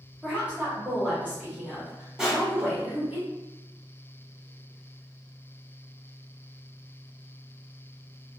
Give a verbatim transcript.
Perhaps that bull I was speaking of. By the way, who is...